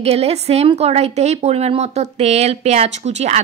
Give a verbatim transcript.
গেলে সেম কড়াইতেই পরিমাণ মতো তেল, পেঁয়াজ কুচি,